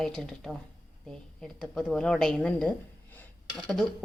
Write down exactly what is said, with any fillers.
ആയിട്ടുണ്ട് കേട്ടോ. എടുത്തപ്പോൾ ഇതുപോലെ ഉടയുന്നുണ്ട്. അപ്പോൾ ഇത്